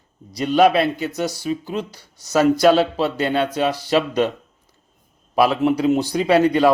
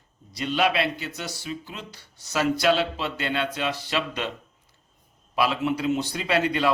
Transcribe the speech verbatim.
जिल्हा बँकेचं स्वीकृत संचालक पद देण्याचा शब्द पालकमंत्री मुश्रीफ यांनी दिला